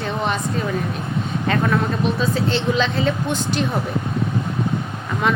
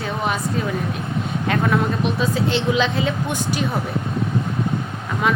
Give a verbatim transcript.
ও আজকে বানিয়ে নেই। এখন আমাকে বলতেছে এগুলা খেলে পুষ্টি হবে। আমার